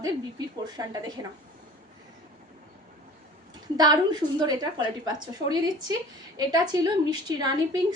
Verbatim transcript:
বিপির পোর্শনটা দেখে নাও, দারুণ সুন্দর, এটা কোয়ালিটি পাচ্ছ। সরিয়ে দিচ্ছি, এটা ছিল মিষ্টি রানী পিঙ্ক